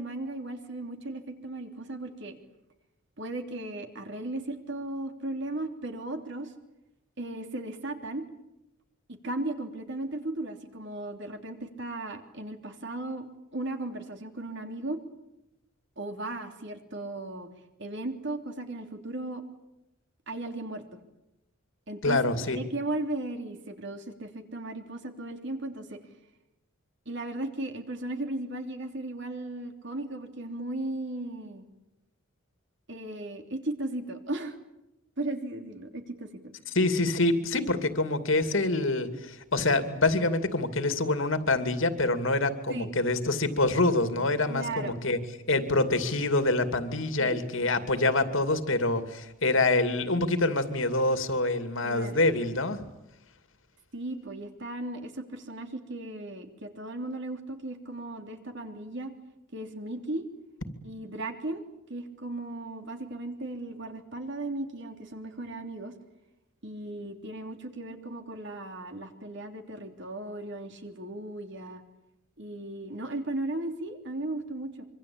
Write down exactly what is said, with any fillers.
manga igual se ve mucho el efecto mariposa porque puede que arregle ciertos problemas, pero otros eh, se desatan y cambia completamente el futuro, así como de repente está en el pasado una conversación con un amigo o va a cierto evento, cosa que en el futuro hay alguien muerto. Entonces Claro, hay sí. que volver y se produce este efecto mariposa todo el tiempo, entonces... Y la verdad es que el personaje principal llega a ser igual cómico porque es muy... eh, es chistosito, por así decirlo, es chistosito. Sí, sí, sí, sí, porque como que es el, o sea, básicamente como que él estuvo en una pandilla, pero no era como que de Sí, estos tipos rudos, ¿no? Era más como claro, que el protegido de la pandilla, el sí, que apoyaba a todos, pero era el, un poquito el más miedoso, el más claro. débil, ¿no? Sí, pues y están esos personajes que, que a todo el mundo le gustó, que es como de esta pandilla, que es Mickey y Draken, que es como básicamente el guardaespaldas de Mickey, aunque son mejores amigos, y tiene mucho que ver como con la- las peleas de territorio en Shibuya, y no, el panorama en sí a mí me gustó mucho.